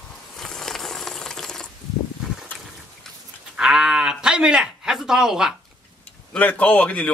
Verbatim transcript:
啊，太美了，还是讨好哈。来，搞我给你留。